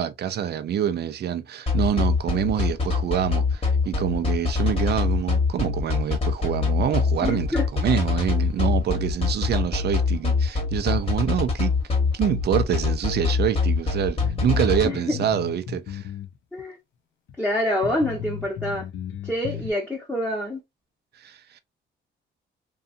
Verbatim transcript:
a casas de amigos y me decían, no, no, comemos y después jugamos. Y como que yo me quedaba como, ¿cómo comemos y después jugamos? Vamos a jugar mientras comemos, ¿eh? No, porque se ensucian los joysticks. Y yo estaba como, no, ¿qué, qué me importa si se ensucia el joystick? O sea, nunca lo había pensado, ¿viste? Claro, a vos no te importaba. Che, ¿y a qué jugaban?